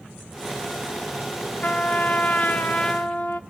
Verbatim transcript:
(no speech)